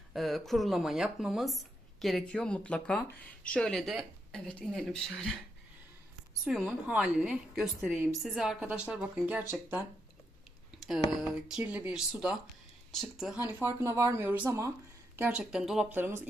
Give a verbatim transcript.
e, kurulama yapmamız gerekiyor mutlaka. Şöyle de evet inelim şöyle. Suyumun halini göstereyim size arkadaşlar. Bakın gerçekten e, kirli bir suda çıktı. Hani farkına varmıyoruz ama gerçekten dolaplarımız